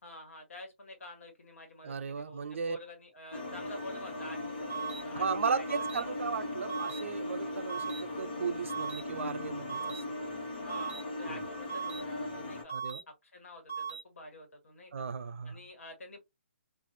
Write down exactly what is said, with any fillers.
हां, हां. त्यावेळेस पण एका अनोळखीने माझी मदत अरे केली. वाह! मग त्या म्हणजे पोरगानी अ, चांगला बोलत होता आणि हां, मला काय तेच कारण काय वाटलं, असे मदत करणारे शक्यतो पोलिसमधले किंवा आर्मीमधलेच असतात. हां, ते हं. आर्मीमधलाच होता. नाही का. अरे वाह! अक्षय नाव होतं त्याचं. खूप भारी होता तो नाही का हां, हां, हां. आणि अ, त्यांनी